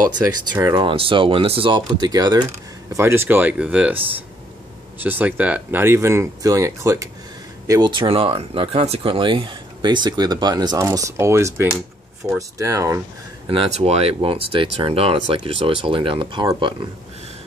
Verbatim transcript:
all it takes to turn it on. So when this is all put together, if I just go like this, just like that, not even feeling it click, it will turn on. Now consequently, basically the button is almost always being forced down, and that's why it won't stay turned on. It's like you're just always holding down the power button.